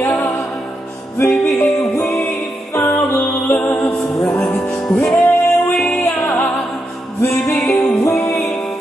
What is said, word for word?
Baby, we found the love right where we are. Baby, we